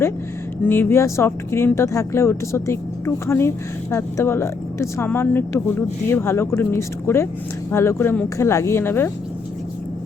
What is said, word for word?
Nivea soft ক্রিমটা থাকলে ওটার সাথে একটুখানি রাত্রেবেলা একটু সামান্য একটু হলুদ দিয়ে ভালো করে মিক্সড করে ভালো করে মুখে লাগিয়ে নেবে।